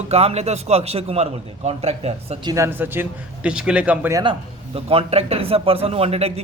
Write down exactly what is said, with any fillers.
काम लेता है उसको अक्षय कुमार बोलते हैं, contractor. Sachin and Sachin Tichkule company है ना, तो contractor is a person who undertake the